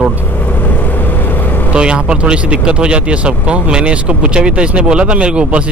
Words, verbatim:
Road, तो यहाँ पर थोड़ी सी दिक्कत हो जाती है सबको। मैंने इसको पूछा भी था, इसने बोला था मेरे को ऊपर से